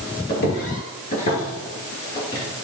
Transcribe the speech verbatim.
(no speech)